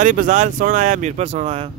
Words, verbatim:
सारी बाजार सोना आया, मीरपुर सोना आया।